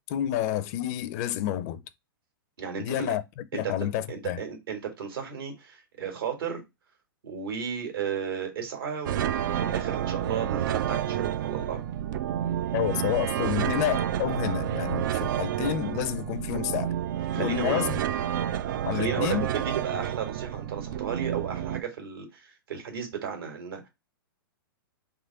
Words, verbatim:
طول ما في رزق موجود. يعني انت دي بت... انا حاجة انت بت... اتعلمتها في انت الحياة. انت بتنصحني آه، خاطر واسعى، وفي الاخر ان شاء الله النتيجه بتاعتي شهاده على الله. اه، سواء في هنا او هنا، يعني في الحالتين لازم يكون فيهم سعي خليني اقول لك والمواظبة على خليني اقول لك الاثنين. ممكن دي تبقى احلى نصيحه انت نصحتها لي، او احلى حاجه في ال... في الحديث بتاعنا، ان